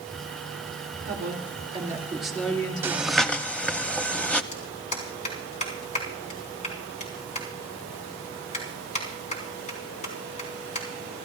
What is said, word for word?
Cover and let cook slowly until it's